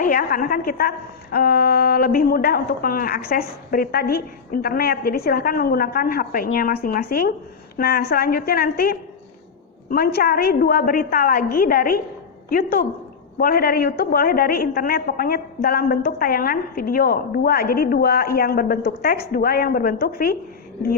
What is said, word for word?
ya, karena kan kita e, lebih mudah untuk mengakses berita di internet. Jadi silahkan menggunakan H P-nya masing-masing. Nah, selanjutnya nanti mencari dua berita lagi dari YouTube. Boleh dari YouTube, boleh dari internet, pokoknya dalam bentuk tayangan video. Dua, jadi dua yang berbentuk teks, dua yang berbentuk video.